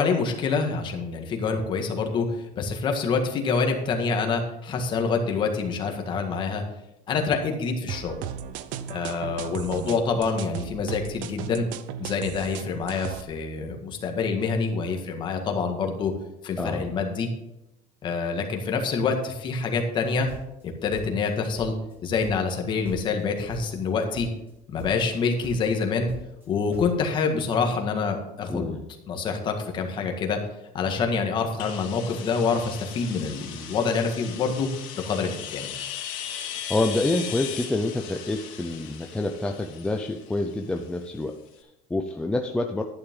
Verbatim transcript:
عليه مشكلة عشان يعني في جوانب كويسة برضه، بس في نفس الوقت في جوانب تانية أنا حاسس إن أنا لغاية دلوقتي مش عارف أتعامل معاها. أنا اترقيت جديد في الشغل، آآ والموضوع طبعًا يعني فيه مزايا كتير جدًا، زي إن ده هيفرق معايا في مستقبلي المهني، وهيفرق معايا طبعًا برضه في الفرق آه. المادي. آآ لكن في نفس الوقت في حاجات تانية ابتدت إن هي تحصل، زي إن على سبيل المثال بقيت حاسس إن وقتي ما بقاش ملكي زي زمان، وكنت حابب بصراحة إن أنا إمم. آخد نصيحتك في كام حاجة كده، علشان يعني أعرف أتعامل مع الموقف ده، وأعرف أستفيد من الوضع اللي أنا فيه برضه بقدر الإمكان. هو مبدئيًا كويس جدًا إن أنت اترقيت في المكانة بتاعتك، ده شيء كويس جدًا في نفس الوقت، وفي نفس الوقت بر